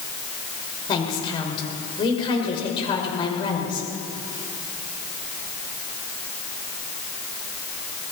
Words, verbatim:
Thanks, Count. Will you kindly take charge of my umbrellas?